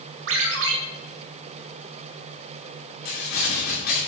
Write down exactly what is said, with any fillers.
(no speech)